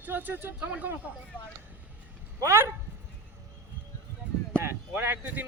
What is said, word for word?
চল চল চল, কমান কমান কমান কর। হ্যাঁ, ওরা এক দুই তিন